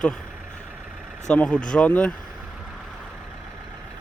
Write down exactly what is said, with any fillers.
To samochód żony.